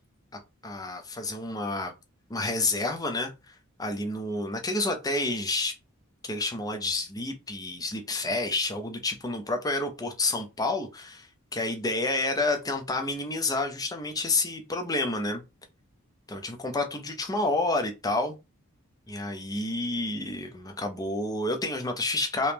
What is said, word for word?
a, a fazer uma, uma reserva, né? Ali no, naqueles hotéis que eles chamam lá de Sleep, Sleep Fest, algo do tipo no próprio aeroporto de São Paulo, que a ideia era tentar minimizar justamente esse problema, né? Então eu tive que comprar tudo de última hora e tal. E aí acabou. Eu tenho as notas fiscais,